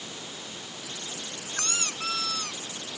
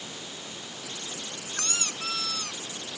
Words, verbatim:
(no speech)